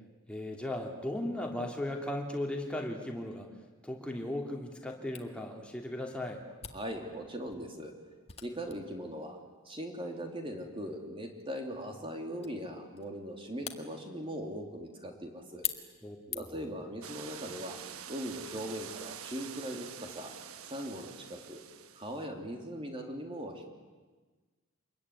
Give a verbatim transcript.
えー、じゃあ、どんな場所や環境で光る生き物が特に多く見つかっているのか教えてください。はい、もちろんです。光る生き物は深海だけでなく、熱帯の浅い海や森の湿った場所にも多く見つかっています。例えば水の中では、海の表面から中くらいの深さ、サンゴの近く、川や湖などにも